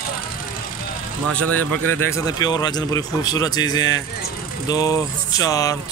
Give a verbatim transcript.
माशाल्लाह ये बकरे देख सकते हैं, प्योर राजनपुरी खूबसूरत चीज़ें हैं। दो चार